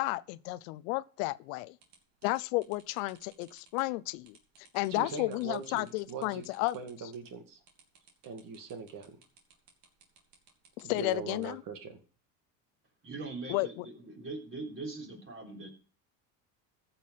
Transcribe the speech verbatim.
God. It doesn't work that way. That's what we're trying to explain to you. And so that's what we have tried to explain to others. Claimed allegiance and you sin again. Say that again now. Christian. You don't make what, it. What, this is the problem that